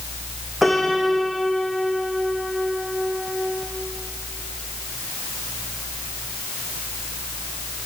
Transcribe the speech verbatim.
(no speech)